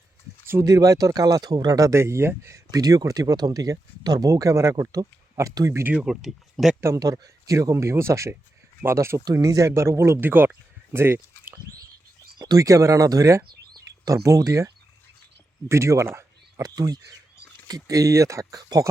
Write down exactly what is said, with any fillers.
সুধীর ভাই তোর কালা থোবরাটা দেখিয়ে ভিডিও করতি প্রথম থেকে, তোর বউ ক্যামেরা করতো আর তুই ভিডিও করতি, দেখতাম তোর কীরকম ভিউজ আসে। মাদারচোদ তুই নিজে একবার উপলব্ধি কর যে তুই ক্যামেরা না ধরে তোর বউ দিয়ে ভিডিও বানা আর তুই এই থাক ফকা